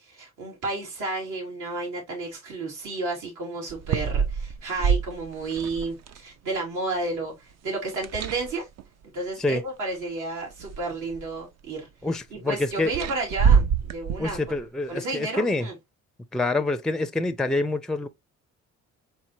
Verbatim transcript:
un paisaje, una vaina tan exclusiva, así como súper high, como muy de la moda, de lo, de lo que está en tendencia. Entonces, Sí. eso me parecería súper lindo ir. Ush, Y porque pues es yo me que, iría para allá, de uy, una, sí, con, pero, eh, con es ese que, es que dinero. ni, mm, claro, pero es que, es que en Italia hay muchos